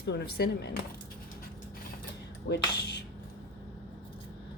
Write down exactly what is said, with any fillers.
spoon of cinnamon, which